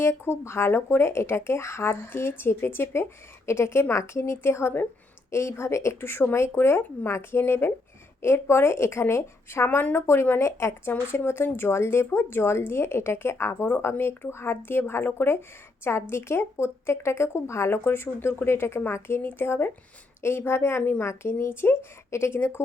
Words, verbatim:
দিয়ে খুব ভালো করে এটাকে হাত দিয়ে চেপে চেপে এটাকে মাখিয়ে নিতে হবে। এইভাবে একটু সময় করে মাখিয়ে নেবেন। এরপরে এখানে সামান্য পরিমাণে এক চামচের মতন জল দেব। জল দিয়ে এটাকে আবারও আমি একটু হাত দিয়ে ভালো করে চারদিকে প্রত্যেকটাকে খুব ভালো করে সুন্দর করে এটাকে মাখিয়ে নিতে হবে। এইভাবে আমি মাখিয়ে নিয়েছি। এটা কিন্তু খুব